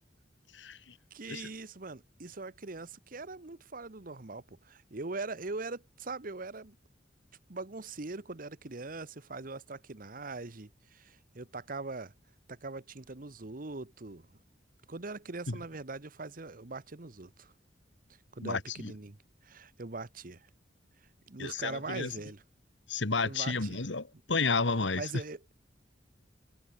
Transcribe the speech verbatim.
Que isso, mano. Isso é uma criança que era muito fora do normal, pô. Eu era, eu era, sabe, eu era tipo, bagunceiro quando eu era criança, eu fazia umas traquinagens, eu tacava, tacava tinta nos outros. Quando eu era criança, na verdade, eu fazia, eu batia nos outros. Quando eu era Batia. pequenininho, eu batia. E Nos os caras caras não podiam. mais velhos, Se eu batia batia. mais, apanhava mais. Mas eu,